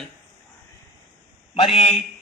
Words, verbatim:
మరి